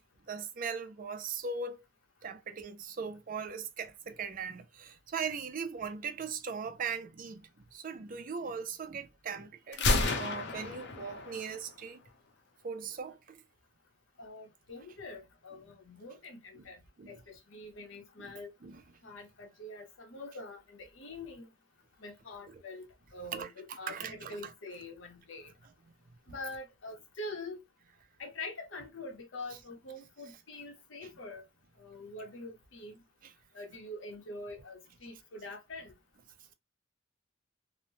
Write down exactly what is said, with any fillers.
The smell was so tempting, so for a sca- second, and so I really wanted to stop and eat. So, do you also get tempted uh, when you walk near a street food stop? Uh, danger, uh, more than tempted, especially when I smell hot bhaji or samosa in the evening. My heart will, uh, will automatically say one plate. But uh, still, I try to control because uh, home food feels safer. Uh, what do you feel? Uh, do you enjoy uh, street food often?